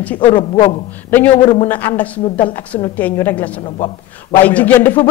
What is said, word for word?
ci Europe googu dañoo war a mën a ànd ak suñu dal ak suñu tee ñu régler suñu bopp waaye jigéen dafa